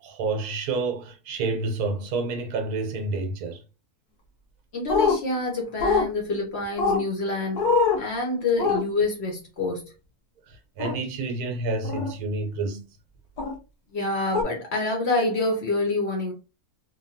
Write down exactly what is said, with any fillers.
Hosho shaped so, so many countries in danger. Indonesia, Japan, the Philippines, New Zealand, and the U S West Coast. And each region has its unique risks. Yeah, but I love the idea of yearly warning.